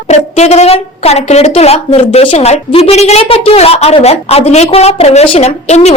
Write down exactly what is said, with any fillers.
പ്രത്യേകതകൾ കണക്കിലെടുത്തുള്ള നിർദ്ദേശങ്ങൾ, വിപണികളെ പറ്റിയുള്ള അറിവ്, അതിലേക്കുള്ള പ്രവേശനം എന്നിവ